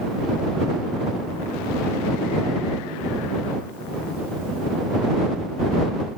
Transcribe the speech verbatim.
(no speech)